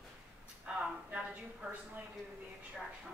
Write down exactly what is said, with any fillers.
Um, now, did you personally do the extraction